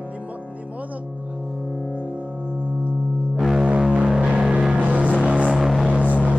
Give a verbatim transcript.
Ni, mo ni modo.